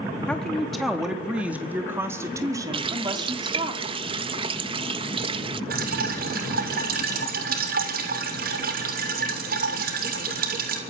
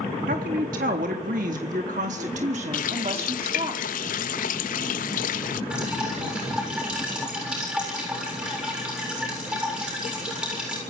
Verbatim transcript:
How can you tell what it reads with your constitution unless you try?